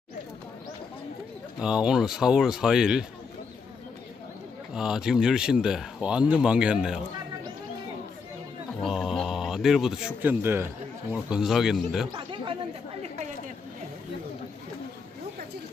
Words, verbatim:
아, 오늘 사월 사일 아, 지금 열 시인데 완전 만개했네요. 와, 내일부터 축제인데 정말 근사하겠는데요.